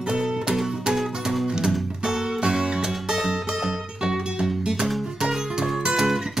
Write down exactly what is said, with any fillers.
(no speech)